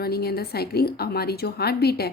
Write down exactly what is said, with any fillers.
running and the cycling हमारी जो heart beat है